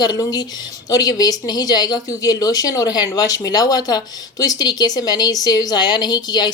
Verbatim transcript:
कर लूँगी और ये वेस्ट नहीं जाएगा क्योंकि ये लोशन और हैंड वाश मिला हुआ था, तो इस तरीके से मैंने इसे ज़ाया नहीं किया।